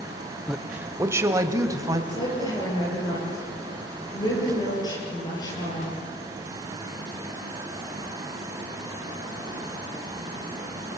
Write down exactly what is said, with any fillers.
But what shall I do to find...